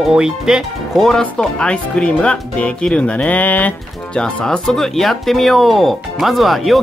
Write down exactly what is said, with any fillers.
置いてコーラスとアイスクリームができるんだね。じゃあ早速やってみよう。まずは容器